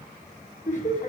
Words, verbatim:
(no speech)